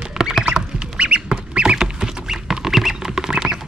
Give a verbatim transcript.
(no speech)